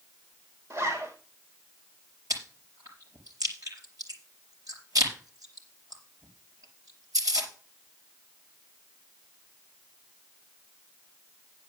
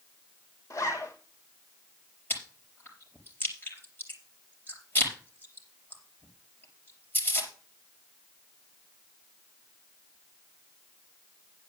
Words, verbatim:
(no speech)